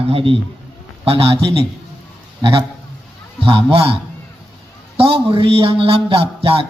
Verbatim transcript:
ให้ดีปัญหาที่หนึ่งนะครับถามว่าต้องเรียงลำดับจาก